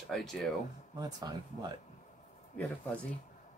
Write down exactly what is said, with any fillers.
I do. Well, that's fine. What? You had a fuzzy?